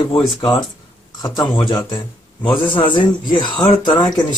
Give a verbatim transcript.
वो स्कार्स खत्म हो जाते हैं। मौजूद नाज़रीन, ये हर तरह के